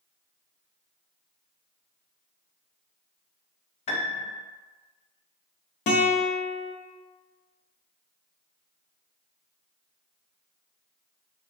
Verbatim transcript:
(no speech)